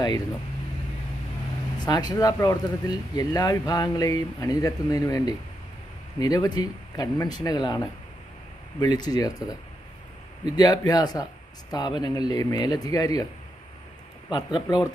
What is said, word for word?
ആയിരുന്നു. സാക്ഷരതാ പ്രവർത്തനത്തിൽ എല്ലാ വിഭാഗങ്ങളെയും അണിനിരത്തുന്നതിനു വേണ്ടി നിരവധി കൺവെൻഷനുകളാണ് വിളിച്ചു ചേർത്തത്. വിദ്യാഭ്യാസ സ്ഥാപനങ്ങളിലെ മേലധികാരികൾ, പത്രപ്രവർത്തകർ